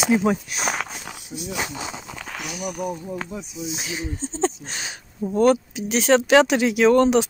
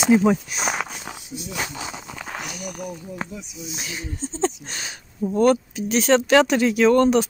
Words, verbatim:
снимать. Конечно. Она должна знать своих героев. Вот пятьдесят пятый регион достаточно.